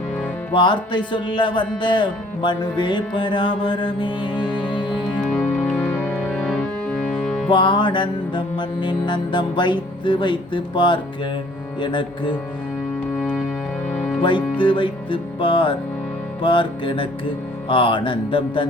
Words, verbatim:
வார்த்தை சொல்ல வந்த மனுவே பராபரமே. வானந்தம் மண்ணின் அந்தம் வைத்து வைத்து பார்க்க எனக்கு வைத்து வைத்து பார் பார்க்க எனக்கு ஆனந்தம் தந்த